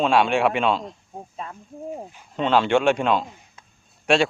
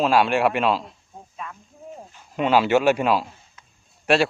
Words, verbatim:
หูน้ำเลยครับพี่น้องหูน้ำยศเลยพี่น้องแต่จะ